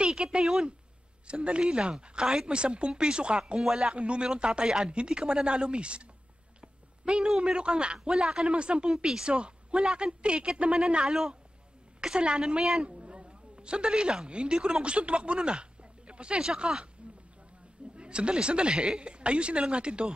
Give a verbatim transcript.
ticket na yun. Sandali lang. Kahit may sampung piso ka, kung wala kang numerong tatayaan, hindi ka mananalo, miss. May numero ka nga. Wala ka namang sampung piso. Wala kang ticket na mananalo. Kasalanan mo yan. Sandali lang. Hindi ko naman gustong tumakbo nun ah. Eh, pasensya ka. Sandali, sandali. Eh, ayusin na lang natin to.